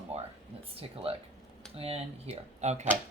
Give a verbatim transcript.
more. Let's take a look. And here. Okay.